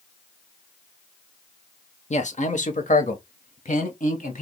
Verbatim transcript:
Yes, I am a supercargo. Pen, ink, and paper.